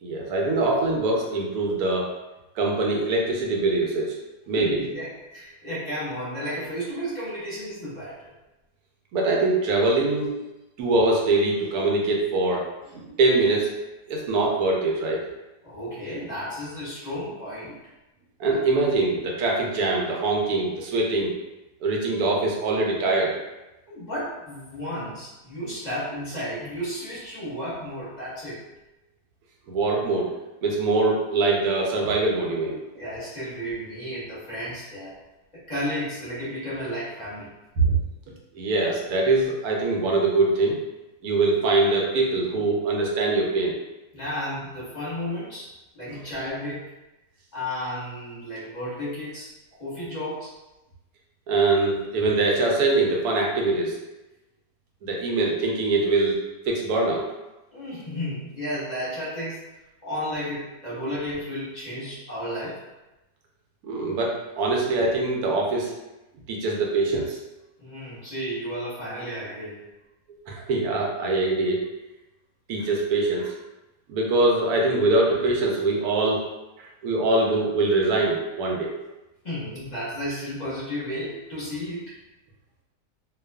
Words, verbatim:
Yes, I think the offline works improve the company electricity bill usage. Maybe. But I think traveling two hours daily to communicate for ten minutes is not worth it, right? And imagine the traffic jam, the honking, the sweating, reaching the office already tired. Work mode means more like the survival mode, you mean? Yes, that is, I think, one of the good thing. You will find the people who understand your pain. And even the H R sending the fun activities, the email thinking it will fix burnout. Mm, But honestly, I think the office teaches the patience. Yeah, I agree. Teaches patience because I think without the patience, we all we all do, will resign one day.